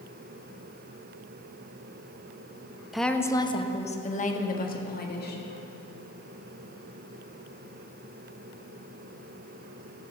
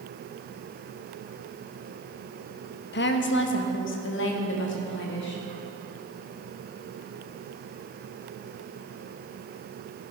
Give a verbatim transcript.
Pare and slice apples are laid in the butter pie dish.